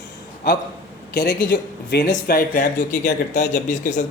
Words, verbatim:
अब कह रहे हैं कि जो वेनस फ्लाई ट्रैप जो कि क्या करता है, जब भी इसके साथ